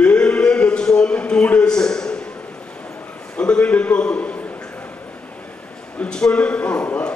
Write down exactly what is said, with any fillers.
పేర్లే తెచ్చుకోవాలి టూ డేసే అంతకంటే ఎక్కువ తెచ్చుకోండి